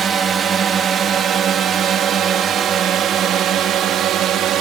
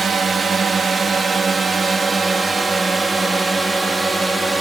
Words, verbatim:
(no speech)